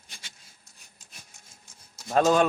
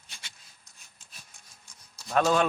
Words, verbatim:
ভালো ভালো